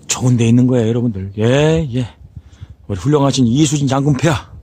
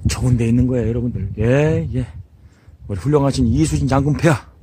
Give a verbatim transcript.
좋은 데 있는 거예요, 여러분들. 예, 예. 우리 훌륭하신 이수진 장군 폐하.